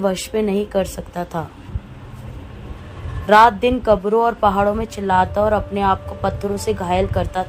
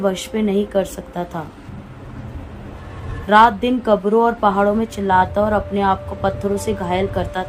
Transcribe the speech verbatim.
वश में नहीं कर सकता था। रात दिन कब्रों और पहाड़ों में चिल्लाता और अपने आप को पत्थरों से घायल करता